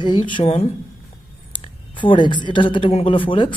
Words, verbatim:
eight সমান four x, এটার সাথে এটা গুণ করলে ফোর এক্স